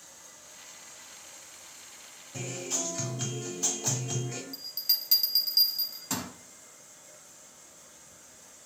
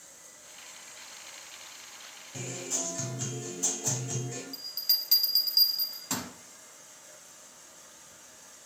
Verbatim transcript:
(no speech)